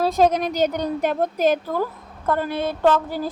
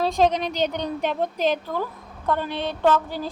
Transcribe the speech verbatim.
সেখানে দিয়ে দিলাম দেব তেঁতুল, কারণ এই টক জিনিস